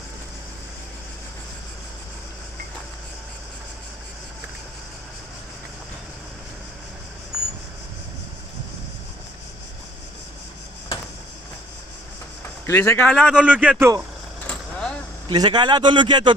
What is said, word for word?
Κλείσε καλά το λουκέτο. Ε? Κλείσε καλά το λουκέτο.